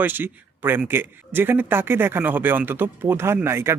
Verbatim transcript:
বয়সী প্রেমকে, যেখানে তাকে দেখানো হবে অন্তত প্রধান নায়িকার